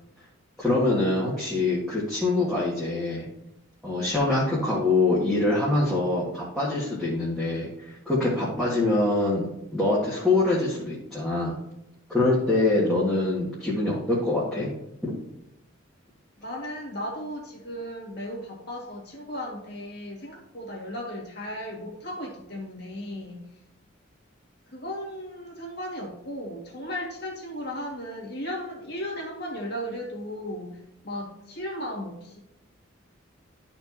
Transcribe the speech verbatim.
그러면은 혹시 그 친구가 이제 어, 시험에 합격하고 일을 하면서 바빠질 수도 있는데 그렇게 바빠지면 너한테 소홀해질 수도 있잖아. 그럴 때 너는 기분이 어떨 것 같아? 나는 나도 지금 매우 바빠서 친구한테 생각보다 연락을 잘 못하고 있기 때문에 그건 상관이 없고 정말 친한 친구라 하면 일 년, 일 년에 한 번 연락을 해도 막 싫은 마음 없이